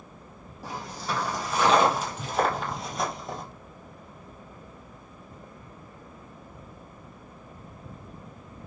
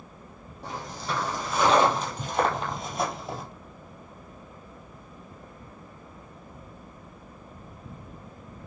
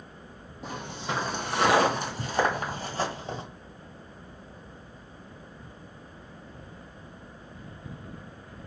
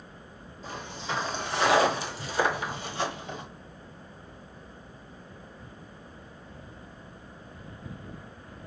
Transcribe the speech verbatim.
(no speech)